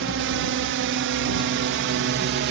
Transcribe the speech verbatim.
(no speech)